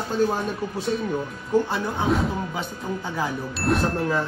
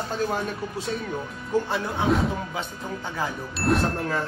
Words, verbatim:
Paliwanag ko po sa inyo kung ano ang katumbas itong Tagalog sa mga